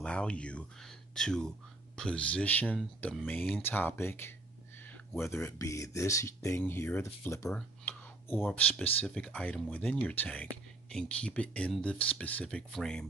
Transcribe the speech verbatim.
allow you to position the main topic, whether it be this thing here, the flipper, or a specific item within your tank, and keep it in the specific frame